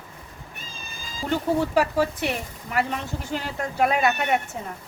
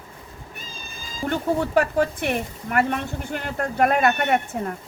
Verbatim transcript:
ফুলু খুব উৎপাত করছে, মাছ মাংস কিছু এনে তো জ্বালায় রাখা যাচ্ছে না।